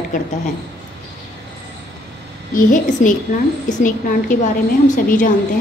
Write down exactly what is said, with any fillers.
करता है। ये है स्नेक प्लांट। स्नेक प्लांट के बारे में हम सभी जानते हैं।